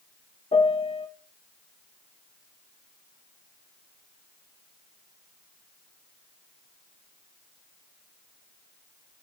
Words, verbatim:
(no speech)